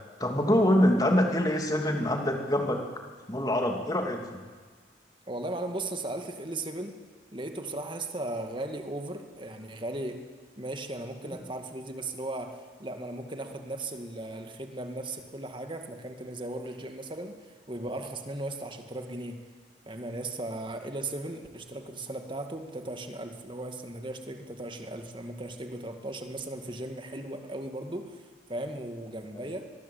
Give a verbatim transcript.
طب ما جو وين انت عندك ال اي سبعة، عندك جنبك مول العرب، ايه رايك فيه؟ والله يا معلم، بص، سألت في ال سبعة، لقيته بصراحة لسه غالي اوفر، يعني غالي. ماشي، انا ممكن ادفع الفلوس دي، بس اللي هو لا، ما انا ممكن اخد نفس ال- الخدمة بنفس كل حاجة في مكان تاني زي وورلد جيم مثلا، ويبقى ارخص منه يسطا عشرة آلاف جنيه. فاهم يعني؟ لسه ال سبعة الاشتراك السنة بتاعته ب تلاتة وعشرين ألف، اللي هو لسه انا ليه اشترك ب تلاتة وعشرين ألف؟ انا ممكن اشترك ب تلتاشر مثلا في جيم حلو قوي برضو، فاهم؟ وجنبيا